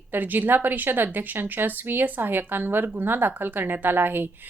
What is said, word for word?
तर जिल्हा परिषद अध्यक्षांच्या स्वीय सहाय्यकांवर गुन्हा दाखल करण्यात आला आहे.